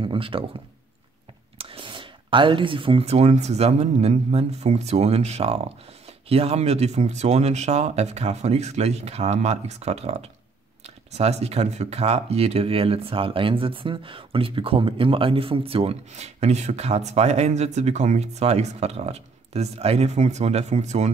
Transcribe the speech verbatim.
und Stauchen. All diese Funktionen zusammen nennt man Funktionenschar. Hier haben wir die Funktionenschar f k von x gleich k mal x Quadrat. Das heißt, ich kann für k jede reelle Zahl einsetzen und ich bekomme immer eine Funktion. Wenn ich für k zwei einsetze, bekomme ich zwei x Quadrat. Das ist eine Funktion der Funktion